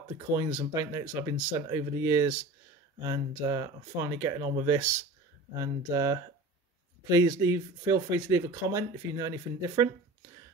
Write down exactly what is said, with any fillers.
the coins and banknotes I've been sent over the years, and uh, I'm finally getting on with this. And uh, please leave, feel free to leave a comment if you know anything different.